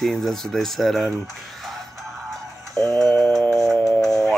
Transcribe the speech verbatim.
That's what they said on. Oh.